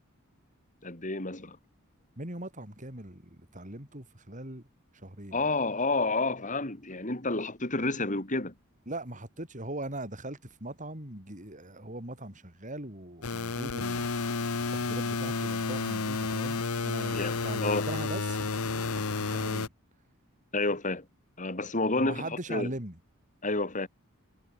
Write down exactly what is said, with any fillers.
قد ايه مثلا؟ منيو مطعم كامل اتعلمته في خلال شهرين. اه اه اه فهمت، يعني انت اللي حطيت الريسبي وكده. لا ما حطيتش، هو انا دخلت في مطعم جي- هو مطعم شغال وموجود، التفضيلات بتاعته الاطباق موجوده، فاهم؟ انا يعني اه. اتعلمتها بس في شهرين، ايوه فاهم. آه، بس موضوع ان انت تحط. ومحدش علمني. ايوه فاهم.